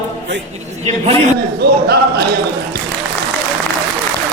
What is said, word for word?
ये भली जोरदार तालियां बजाएं।